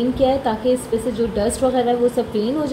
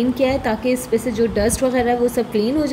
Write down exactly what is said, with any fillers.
क्या है ताकि इस पे से जो डस्ट वगैरह है वो सब क्लीन हो जाए।